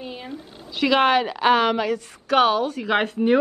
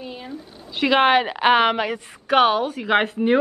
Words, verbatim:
She got um, skulls. You guys knew